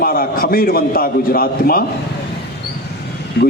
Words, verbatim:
અમારા ખમીરવંતા ગુજરાતમાં